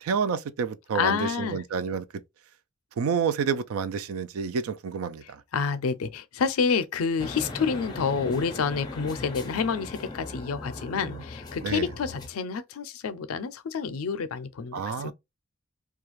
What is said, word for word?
태어났을 때부터 만드신 아. 건지 아니면 그 부모 세대부터 만드시는지 이게 좀 궁금합니다. 아 네네. 사실 그 히스토리는 더 오래전에 부모 세대는 할머니 세대까지 이어가지만 그 네. 캐릭터 자체는 학창 시절보다는 성장 이후를 많이 보는 것 아. 같습